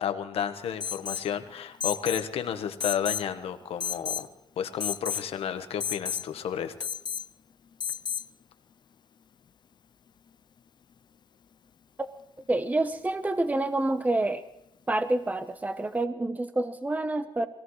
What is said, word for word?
abundancia de información o crees que nos está dañando como, pues, como profesionales? ¿Qué opinas tú sobre esto? Ok, yo siento que tiene como que parte y parte, o sea, creo que hay muchas cosas buenas, pero